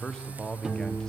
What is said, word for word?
First, the ball begins.